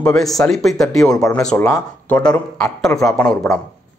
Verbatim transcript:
ரொம்பவே சலிப்பை தட்டிய ஒரு படம்னே சொல்லலாம். தொடரும் அட்டர் ஃப்ளாப்பான ஒரு படம்.